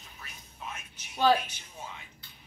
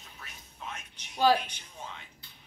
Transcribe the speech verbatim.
What?